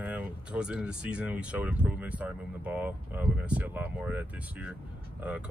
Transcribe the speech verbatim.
And towards the end of the season, we showed improvement, started moving the ball. Uh, we're going to see a lot more of that this year. Uh,